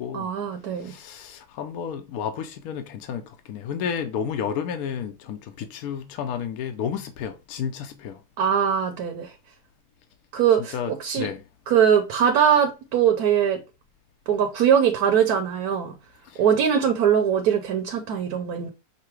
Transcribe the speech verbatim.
아, 네. 한번 와보시면 괜찮을 것 같긴 해요. 근데 너무 여름에는 전 좀 비추천하는 게 너무 습해요. 진짜 습해요. 아, 네네. 그 진짜 혹시 네. 그 바다도 되게 뭔가 구역이 다르잖아요. 어디는 좀 별로고 어디는 괜찮다 이런 거 있나요?